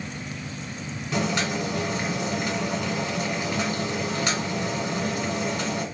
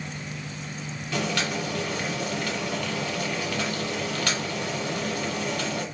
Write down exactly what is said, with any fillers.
(no speech)